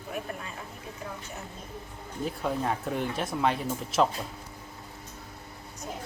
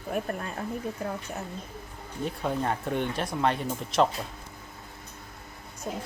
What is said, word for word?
vậy phần này ở đây cái cào chậm với khơi nhà cường chắc sớm mai thì nó bị chọc rồi